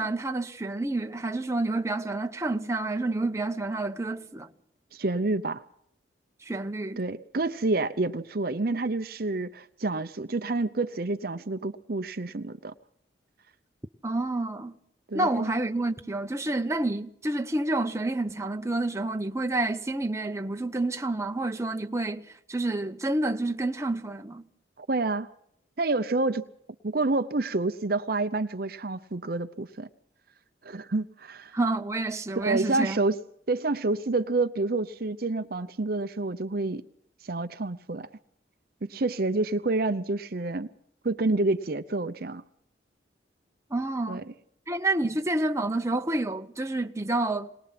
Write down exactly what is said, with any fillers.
欢它的旋律，还是说你会比较喜欢它唱腔，还是说你会比较喜欢它的歌词？旋律吧。旋律。对，歌词也也不错，因为它就是讲述，就它那歌词也是讲述的个故事什么的。哦，那我对，还有一个问题哦，就是那你就是听这种旋律很强的歌的时候，你会在心里面忍不住跟唱吗？或者说你会就是真的就是跟唱出来吗？会啊。但有时候就不过如果不熟悉的话，一般只会唱副歌的部分。啊，我也是，我也对，是这样。像熟悉，对，像熟悉的歌，比如说我去健身房听歌的时候，我就会想要唱出来，就确实就是会让你就是会跟着这个节奏这样。哦，对。哎，那你去健身房的时候会有就是比较